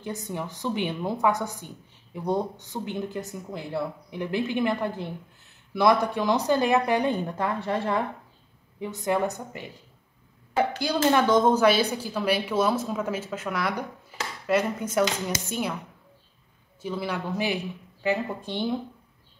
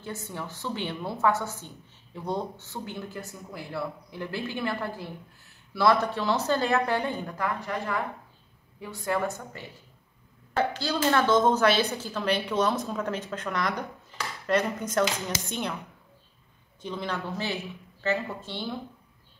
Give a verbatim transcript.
aqui assim, ó, subindo, não faço assim. Eu vou subindo aqui assim com ele, ó. Ele é bem pigmentadinho. Nota que eu não selei a pele ainda, tá? Já, já eu selo essa pele. Iluminador, vou usar esse aqui também, que eu amo, sou completamente apaixonada. Pega um pincelzinho assim, ó, de iluminador mesmo. Pega um pouquinho